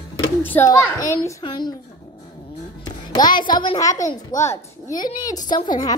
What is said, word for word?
So anytime, guys, something happens. What? You need something happen.